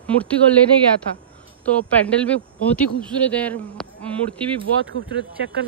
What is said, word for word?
मूर्ति को लेने गया था। तो पैंडल भी बहुत ही खूबसूरत है, मूर्ति भी बहुत खूबसूरत, चेक कर